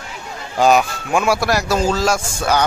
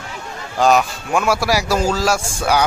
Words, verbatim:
মন মাত্র একদম উল্লাস